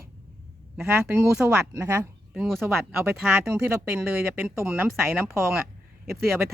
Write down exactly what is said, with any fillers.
นะคะเป็นงูสวัสด์นะคะเป็นงูสวัสด์เอาไปทาตรงที่เราเป็นเลยจะเป็นตุ่มน้ำใสน้ำพองอ่ะเอฟซีเอาไป